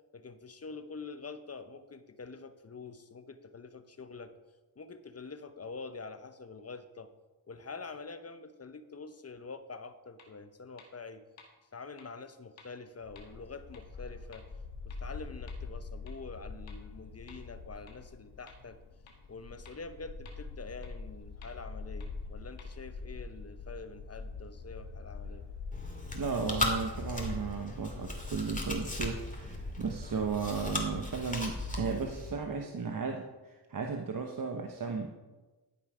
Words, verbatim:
لكن في الشغل كل غلطة ممكن تكلفك فلوس، ممكن تكلفك شغلك، ممكن تكلفك قواضي على حسب الغلطة. والحياة العملية كمان بتخليك تبص للواقع أكتر، تبقى إنسان واقعي، تتعامل مع ناس مختلفة ولغات مختلفة، وتتعلم إنك تبقى صبور على مديرينك وعلى الناس اللي تحتك. والمسؤولية بجد بتبدأ يعني من الحياة العملية. ولا أنت شايف إيه الفرق بين الحياة الدراسية والحياة العملية؟ لا هو طبعا بوافقك في كل اللي انت قلته، بس هو فعلا هي بس الصراحة بحس إن حياة حياة الدراسة بحسها